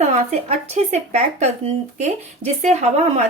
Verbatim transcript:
तरह से अच्छे से पैक करके, जिससे हवा हमारे